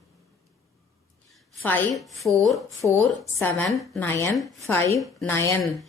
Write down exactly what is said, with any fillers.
five, four, four, seven, nine, five, nine.